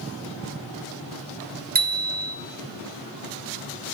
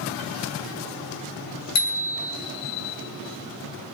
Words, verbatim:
(no speech)